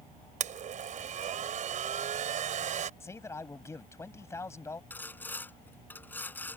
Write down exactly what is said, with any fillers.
Say that I will give twenty thousand dollars.